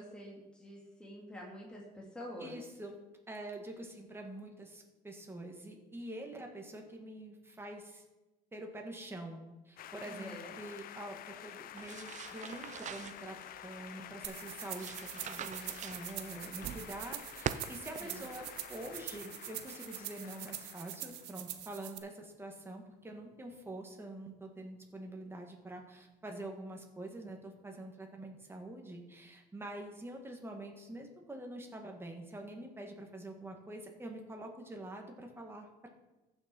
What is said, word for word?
Você diz sim para muitas pessoas? Isso, eh, eu digo sim para muitas pessoas e e ele é a pessoa que me faz ter o pé no chão. Por exemplo, Aham. ó, eu tô meio doente, eu tô no tra eh, no processo de saúde que eu preciso, eh, me cuidar, e se a Sim. pessoa hoje eu consigo dizer não mais fácil, pronto, falando dessa situação, porque eu não tenho força, eu não tô tendo disponibilidade para fazer algumas coisas, né, tô fazendo um tratamento de saúde, mas em outros momentos, mesmo quando eu não estava bem, se alguém me pede para fazer alguma coisa, eu me coloco de lado para falar